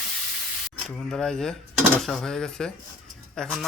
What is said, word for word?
তো বন্ধুরা এই যে কষা হয়ে গেছে, এখন